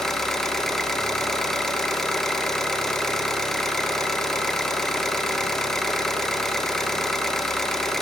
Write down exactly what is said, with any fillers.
(no speech)